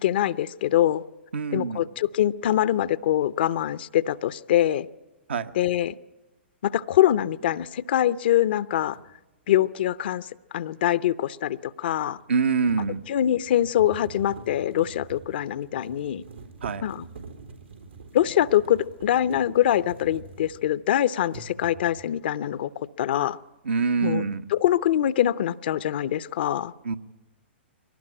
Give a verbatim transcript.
けないですけど、うでもこん。う貯金貯まるまでこう我慢してたとして、はい。で、またコロナみたいな世界中なんか病気がかんせあの大流行したりとか、うーあとん。急に戦争が始まって、ロシアとウクライナみたいに、はい。まあ、ロシアとウクライナぐらいだったらいいですけど、第三次世界大戦みたいなのが起こったら、うーもうん。どこの国も行けなくなっちゃうじゃないですか。うん。